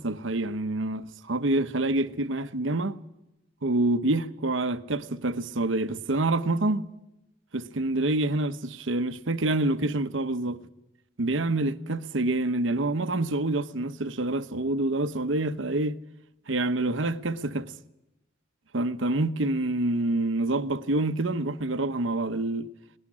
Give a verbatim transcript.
الحقيقة يعني أنا أصحابي خلايجة كتير معايا في الجامعة وبيحكوا على الكبسة بتاعت السعودية، بس أنا أعرف مطعم في اسكندرية هنا، بس مش مش فاكر يعني اللوكيشن بتاعه بالظبط. بيعمل الكبسة جامد، يعني هو مطعم سعودي أصلا، الناس اللي شغالة سعودي ودولة سعودية فإيه هيعملوها لك كبسة كبسة. فأنت ممكن نظبط يوم كده نروح نجربها مع بعض.